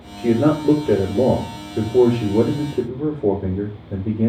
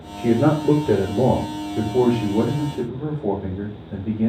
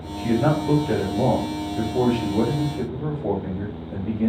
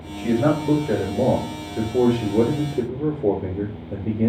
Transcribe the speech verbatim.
She had not looked at it long before she wetted the tip of her forefinger and began